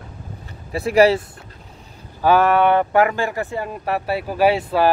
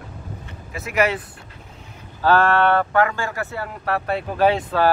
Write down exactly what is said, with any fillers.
Kasi guys, uh, farmer kasi ang tatay ko guys. Uh,